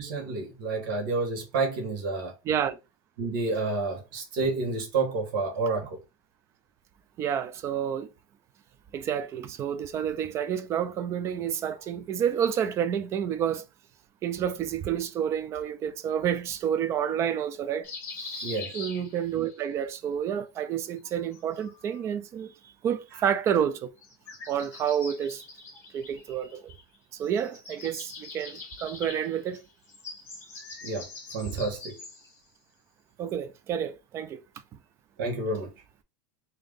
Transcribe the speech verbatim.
recently. Like uh, there was a spike in his uh Yeah, in the uh state in the stock of uh, Oracle. yeah. So exactly. So these are the things. I guess cloud computing is suching. Is it also a trending thing because instead of physically storing, now you can serve it, store it online also, right? So Yes. you can do it like that. So yeah, I guess it's an important thing and it's a good factor also on how it is treating throughout the world. So yeah, I guess we can come to an end with it. Yeah. Fantastic. Okay then, carry on. Thank you. Thank you very much.